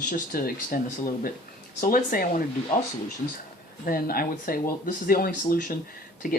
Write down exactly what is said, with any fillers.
Just to extend this a little bit. So let's say I wanted to do all solutions. Then I would say, well, this is the only solution to get